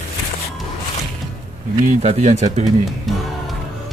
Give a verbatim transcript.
Ini tadi yang jatuh ini.